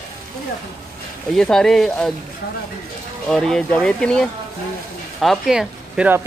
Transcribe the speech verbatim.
और ये सारे और ये जावेद के नहीं है, आपके हैं? फिर आप